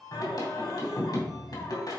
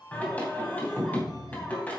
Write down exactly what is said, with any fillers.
(no speech)